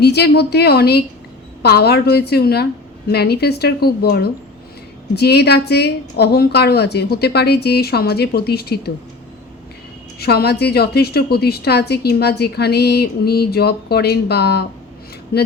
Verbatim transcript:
নিজের মধ্যে অনেক পাওয়ার রয়েছে উনার, ম্যানিফেস্টার খুব বড়, জেদ আছে, অহংকারও আছে। হতে পারে যে সমাজে প্রতিষ্ঠিত, সমাজে যথেষ্ট প্রতিষ্ঠা আছে, কিংবা যেখানে উনি জব করেন বা